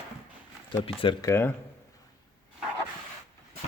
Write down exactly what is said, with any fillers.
tapicerkę.